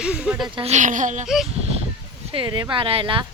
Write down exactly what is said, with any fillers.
वडाच्या झाडाला फेरे मारायला